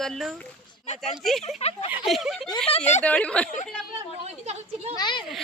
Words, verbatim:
गलु म चलची ये दौड़ी